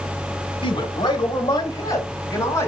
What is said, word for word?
He went right over my head, and I